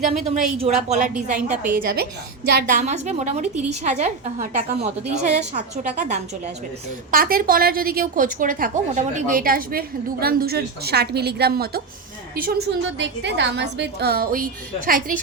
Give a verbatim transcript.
দামে তোমরা এই জোড়া পলার ডিজাইনটা পেয়ে যাবে, যার দাম আসবে মোটামুটি তিরিশ হাজার টাকা মতো, তিরিশ হাজার সাতশো টাকা দাম চলে আসবে। পাতের পলার যদি কেউ খোঁজ করে থাকো, মোটামুটি ওয়েট আসবে দু গ্রাম দুশো ষাট মিলিগ্রাম মতো, ভীষণ সুন্দর দেখতে, দাম আসবে ওই সাঁত্রিশ